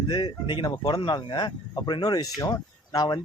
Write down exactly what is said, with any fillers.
இது இன்றைக்கி நம்ம பிறந்த நாளுங்க. அப்புறம் இன்னொரு விஷயம், நான் வந்து